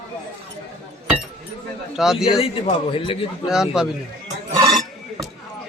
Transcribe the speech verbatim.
টা দিয়ে পাবো, হেললে কি পাবি না।